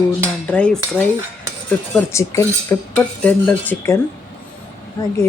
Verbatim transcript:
dry fry, pepper chicken, pepper tender chicken, ಹಾಗೆ